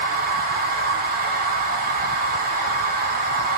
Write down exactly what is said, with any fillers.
(no speech)